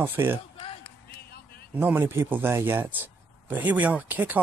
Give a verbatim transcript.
Off here. Not many people there yet, but here we are, kick off.